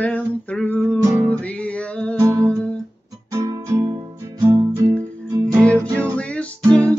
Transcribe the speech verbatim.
and through the air. If you listen